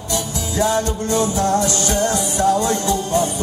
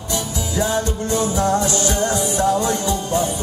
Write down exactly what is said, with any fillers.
Я люблю наше сало и колбасу.